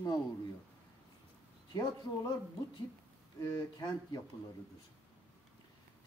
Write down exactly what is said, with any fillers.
uğruyor. Tiyatrolar bu tip e, kent yapılarıdır.